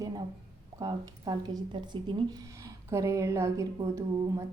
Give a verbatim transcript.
ನಾವು ಕಾಲು ಕಾಲು K G ತರಿಸಿದ್ದೀನಿ. ಕರೆ ಎಳ್ಳಾಗಿರ್ಬೋದು ಮತ್ತು